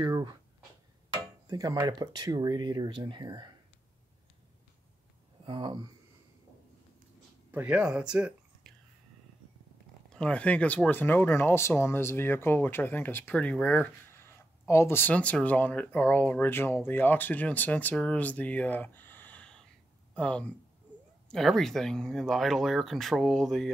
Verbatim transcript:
I think I might have put two radiators in here. Um, but yeah, that's it. And I think it's worth noting also on this vehicle, which I think is pretty rare, all the sensors on it are all original. The oxygen sensors, the uh, um, everything, the idle air control, the